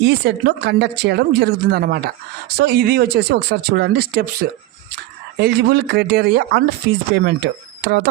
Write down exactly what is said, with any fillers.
ఈ సెట్ను కండక్ట్ చేయడం జరుగుతుందన్నమాట. సో ఇది వచ్చేసి ఒకసారి చూడండి steps, eligible criteria and fee payment, తర్వాత